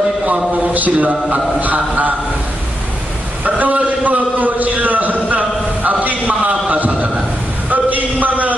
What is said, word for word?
Aku sila at hana. At nawali po ako sila ng aking mga kasalanan, aking mga